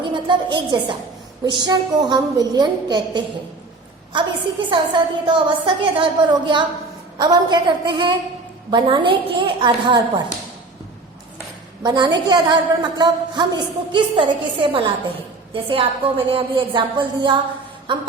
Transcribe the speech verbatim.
मतलब एक जैसा मिश्रण को हम विलयन कहते हैं। अब इसी के साथ साथ ये तो अवस्था के आधार पर हो गया। अब हम क्या करते हैं, बनाने के आधार पर, बनाने के आधार पर मतलब हम इसको किस तरीके से बनाते हैं। जैसे आपको मैंने अभी एग्जाम्पल दिया, हम